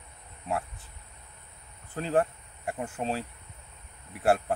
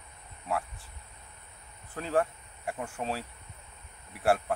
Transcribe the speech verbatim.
March, শনিবার। এখন সময় বিকাল